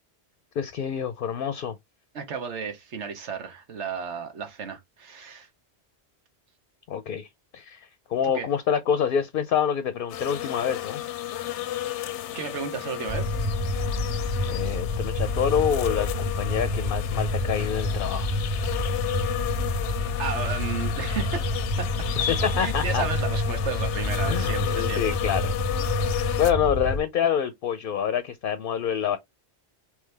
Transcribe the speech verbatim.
Entonces, ¿qué, viejo Formoso? Acabo de finalizar la, la cena. Ok. ¿Tú ¿Cómo, qué? cómo está la cosa? Si has pensado en lo que te pregunté la última vez, ¿no? ¿Qué me preguntas la última vez? Eh, ¿Trocha Toro o la compañera que más mal te ha caído del trabajo? Ah, em, ya sabes la respuesta, es la primera, siempre, Sí, siempre. claro. Bueno, no, realmente era lo del pollo. Ahora que está de moda lo de la